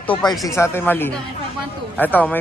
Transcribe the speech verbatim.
two five six sa Ate Malin. Ito, may